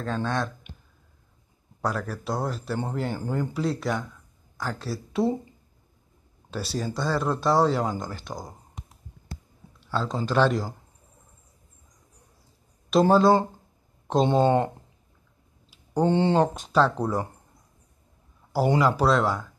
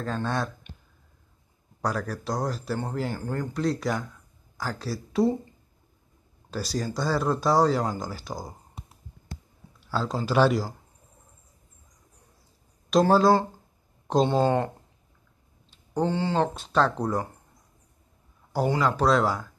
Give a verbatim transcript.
ganar para que todos estemos bien, no implica a que tú te sientas derrotado y abandones todo. Al contrario, tómalo como un obstáculo o una prueba